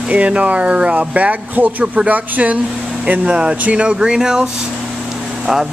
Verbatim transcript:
in our uh, bag culture production in the Chino greenhouse. Uh,